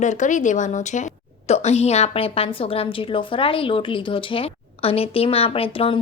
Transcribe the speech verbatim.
Powder કરી દેવાનો છે। તો અહીં આપણે પાંચસો ગ્રામ જેટલો ફરાળી લોટ લીધો છે અને તેમાં આપણે ત્રણ